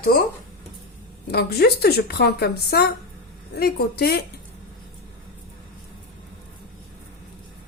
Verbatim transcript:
Donc juste je prends comme ça les côtés